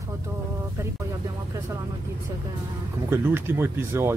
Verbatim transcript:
foto per i poi abbiamo appreso la notizia che... Comunque l'ultimo episodio